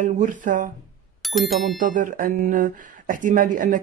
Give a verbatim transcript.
الورثة كنت منتظر أن احتمالي أنك